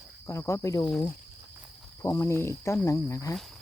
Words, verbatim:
เราก็ไปดูพวงมณีอีกต้นหนึ่งนะคะ